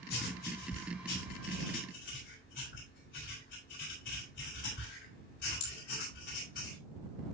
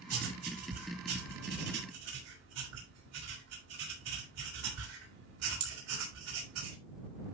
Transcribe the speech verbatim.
(no speech)